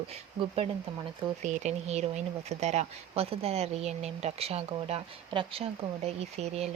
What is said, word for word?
గుప్పడంత మనతో తీరని heroine Vasudhara. Vasudhara real name రక్షా గౌడ. రక్షా గౌడ ఈ సీరియల్